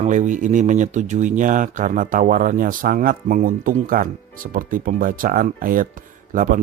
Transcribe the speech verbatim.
Lewi ini menyetujuinya karena tawarannya sangat menguntungkan, seperti pembacaan ayat delapan